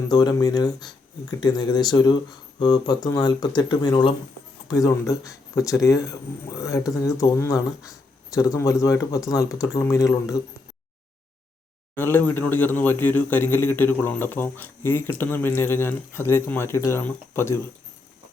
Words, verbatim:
എന്തോരം മീൻ കിട്ടിയെന്ന് ഏകദേശം ഒരു പത്ത് നാൽപ്പത്തെട്ട് മീനോളം അപ്പോൾ ഇതുണ്ട്. ഇപ്പോൾ ചെറിയ ആയിട്ട് നിങ്ങൾക്ക് തോന്നുന്നതാണ്, ചെറുതും വലുതുമായിട്ട് പത്ത് നാൽപ്പത്തെട്ടോളം മീനുകളുണ്ട്. ഞങ്ങളുടെ വീടിനോട് ചേർന്ന് വലിയൊരു കരിങ്കല്ല് കിട്ടിയൊരു കുളമുണ്ട്. അപ്പോൾ ഈ കിട്ടുന്ന മീനിനെയൊക്കെ ഞാൻ അതിലേക്ക് മാറ്റിയിടുകയാണ് പതിവ്.